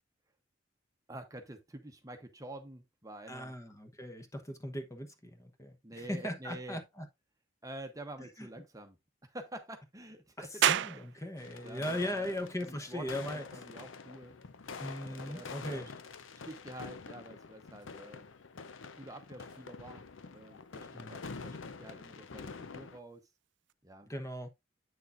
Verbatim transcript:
Ah Gott, das ist typisch Michael Jordan war einer Ah, okay. Ich dachte, jetzt kommt Dirk Nowitzki, okay. Ne, ne, äh, der war mir zu langsam. Ach so, okay. Ja, Ja, ja, ja, okay, verstehe. Ja, Waterboy mei fand ich auch cool. Mhm, Aber okay. die Geschichte halt, ja, dass das halt, äh, 'n cooler Abwehrspieler war. Äh, Mhm. raus. Ja. Genau.